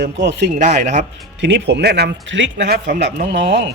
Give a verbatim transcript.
เดิมก็ซิ่งได้นะครับทีนี้ผมแนะนำทริคนะครับสำหรับน้องๆ